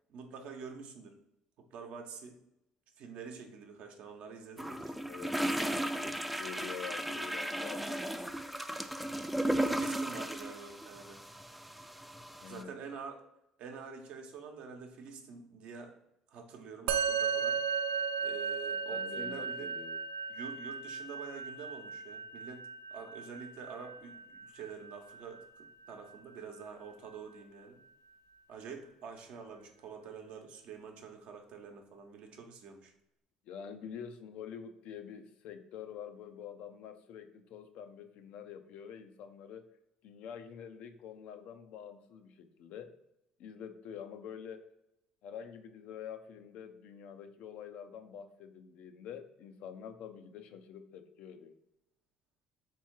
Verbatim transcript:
Mutlaka görmüşsündür. Kurtlar Vadisi filmleri çekildi, birkaç tane, onları izledim. Zaten en ağır, en ağır hikayesi olan da herhalde Filistin diye hatırlıyorum aklımda kalan. Ee, o filmler bile yurt, yurt dışında bayağı gündem olmuş ya. Millet özellikle Arap ülkelerinde, Afrika tarafında, biraz daha Orta Doğu diyeyim yani. Acayip aşinalarmış Polat Alemdar, Süleyman Çakır karakterlerine falan. Millet çok izliyormuş. Yani biliyorsun Hollywood diye bir sektör var. Bu, bu adamlar sürekli toz pembe filmler yapıyor ve insanları dünya genelindeki konulardan bağımsız bir şekilde izletiyor. Ama böyle herhangi bir dizi veya filmde dünyadaki olaylardan bahsedildiğinde insanlar tabii ki de şaşırıp tepki veriyor.